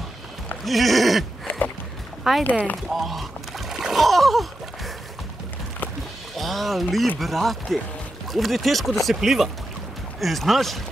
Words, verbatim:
Ajde. Ali, brate, ovdje je teško da se pliva. E, znaš,